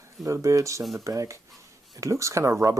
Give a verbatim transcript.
a little bit in the back. It looks kind of rubber.